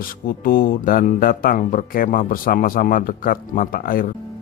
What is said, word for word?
sekutu dan datang berkemah bersama-sama dekat mata air.